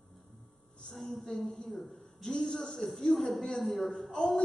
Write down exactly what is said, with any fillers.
Same thing here. Jesus, if you had been here, only